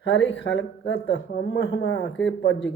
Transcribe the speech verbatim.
ਹਰੀ ਖਲਕਤ ਹਮ ਹਮਾ ਕੇ ਪੁੱਜ